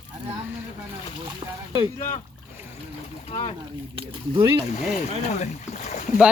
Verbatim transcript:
ধরি